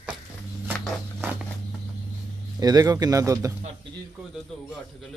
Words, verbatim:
ਇਹਦੇ ਕੋਲ ਕਿੰਨਾ ਦੁੱਧ? ਹਰਪ੍ਰੀਤ ਕੋਲ ਦੁੱਧ ਹੋਊਗਾ ਅੱਠ ਕਿਲੋ।